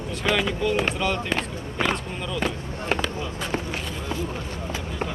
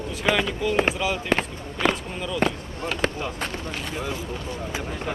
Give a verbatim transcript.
Дозволяю ніколи не зрадити українському народу.